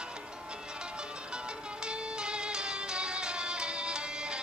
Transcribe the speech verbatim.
(no speech)